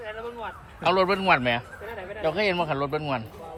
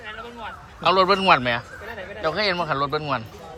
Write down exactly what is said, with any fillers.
เอารถเบิ้ลงวดไหมเราเคยเห็นว่าขันรถเบิ้ลงวด